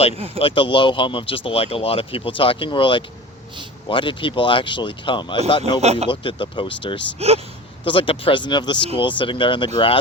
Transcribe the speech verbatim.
like like the low hum of just like a lot of people talking. We're like, why did people actually come? I thought nobody looked at the posters. There's like the president of the school sitting there in the grass.